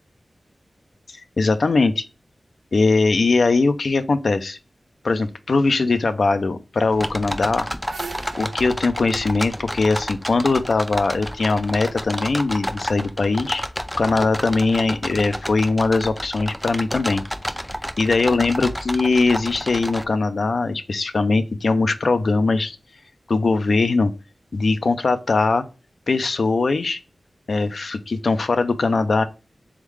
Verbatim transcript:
Exatamente. E, e aí o que que acontece? Por exemplo, para o visto de trabalho para o Canadá, o que eu tenho conhecimento, porque assim, quando eu tava, eu tinha a meta também de, de sair do país, o Canadá também é, foi uma das opções para mim também. E daí eu lembro que existe aí no Canadá, especificamente, tem alguns programas do governo de contratar pessoas é, f- que estão fora do Canadá